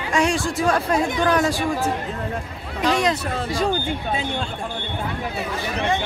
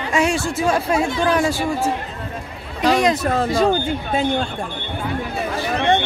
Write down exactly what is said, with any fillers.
اهي جودي واقفه، هي الدور على جودي. هي جودي ثاني واحده.